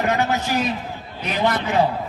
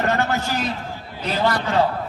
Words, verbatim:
Rana Machine, Iwangro.